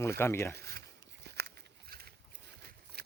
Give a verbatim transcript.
உங்களுக்கு காமிக்கிறேன்.